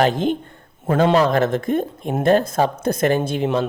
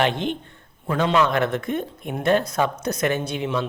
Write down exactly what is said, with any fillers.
ஆகி குணமாகிறதுக்கு இந்த சப்த சிரஞ்சீவி மந்திரம்